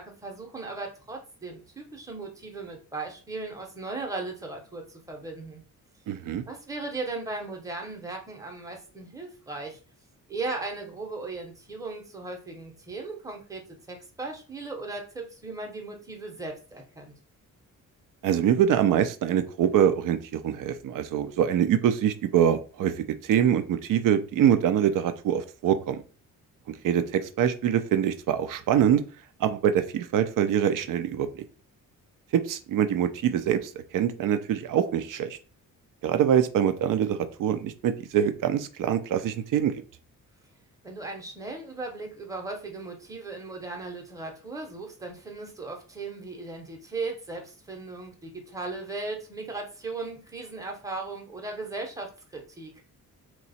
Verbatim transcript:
versuchen aber trotzdem typische Motive mit Beispielen aus neuerer Literatur zu verbinden. Mhm. Was wäre dir denn bei modernen Werken am meisten hilfreich? Eher eine grobe Orientierung zu häufigen Themen, konkrete Textbeispiele oder Tipps, wie man die Motive selbst erkennt? Also mir würde am meisten eine grobe Orientierung helfen, also so eine Übersicht über häufige Themen und Motive, die in moderner Literatur oft vorkommen. Konkrete Textbeispiele finde ich zwar auch spannend, aber bei der Vielfalt verliere ich schnell den Überblick. Tipps, wie man die Motive selbst erkennt, wären natürlich auch nicht schlecht, gerade weil es bei moderner Literatur nicht mehr diese ganz klaren klassischen Themen gibt. Wenn du einen schnellen Überblick über häufige Motive in moderner Literatur suchst, dann findest du oft Themen wie Identität, Selbstfindung, digitale Welt, Migration, Krisenerfahrung oder Gesellschaftskritik.